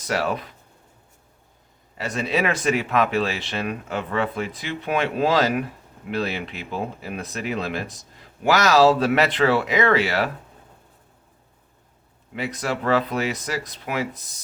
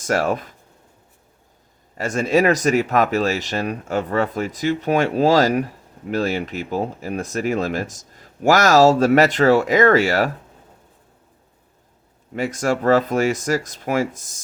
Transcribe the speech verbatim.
itself as an inner city population of roughly two point one million people in the city limits, while the metro area makes up roughly six point